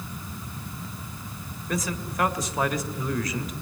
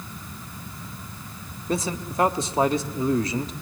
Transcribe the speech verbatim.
Vincent, without the slightest illusion,